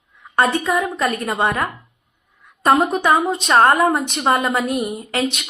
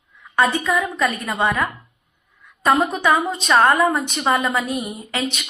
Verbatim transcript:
అధికారం కలిగిన వారా? తమకు తాము చాలా మంచి వాళ్ళమని ఎంచుకు